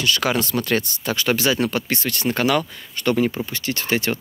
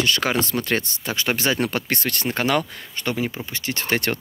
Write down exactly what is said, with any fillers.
Шикарно смотреться. Так что обязательно подписывайтесь на канал, чтобы не пропустить вот эти вот